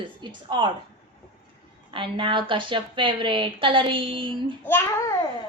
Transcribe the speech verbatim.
It's odd. And now Kashyap's favorite, coloring. Yeah.